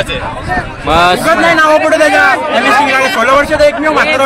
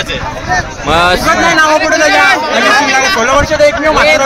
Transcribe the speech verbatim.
मग नाव पुढे त्याच्या षोलो वर्ष एकमेव मात्र